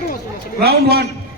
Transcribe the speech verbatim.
Round one.